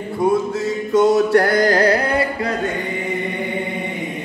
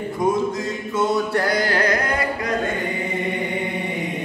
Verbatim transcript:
खुद को जय करें।